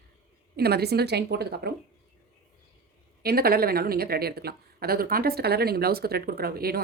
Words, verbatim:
இந்த மாதிரி single chain போட்டதுக்கப்புறம் எந்த கலரில் வேணாலும் நீங்கள் த்ரெட் எடுத்துக்கலாம். அதாவது ஒரு கான்ட்ராஸ்ட் கலரில் நீங்கள் ப்ளவுஸ்க்கு த்ரெட் கொடுக்குற வேணும்